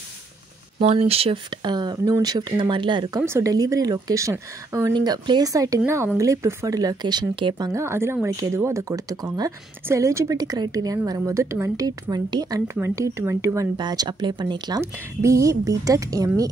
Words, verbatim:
Morning shift, noon shift இந்த மாதிரிலாம் இருக்கும். ஸோ டெலிவரி லொக்கேஷன் நீங்கள் ப்ளேஸ் ஆகிட்டிங்கன்னா அவங்களே ப்ரிஃபர்டு லொக்கேஷன் கேட்பாங்க. அதில் உங்களுக்கு எதுவோ அதை கொடுத்துக்கோங்க. ஸோ எலிஜிபிலிட்டி க்ரைட்டீரியான்னு வரும்போது twenty twenty and twenty twenty one batch apply பண்ணிக்கலாம். BE, BTech, ME